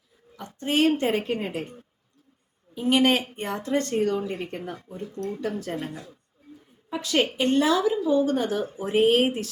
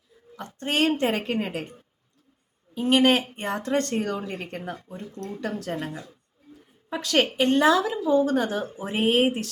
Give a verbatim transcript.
അത്രയും തിരക്കിനിടയിൽ ഇങ്ങനെ യാത്ര ചെയ്തുകൊണ്ടിരിക്കുന്ന ഒരു കൂട്ടം ജനങ്ങൾ. പക്ഷെ എല്ലാവരും പോകുന്നത് ഒരേ ദിശ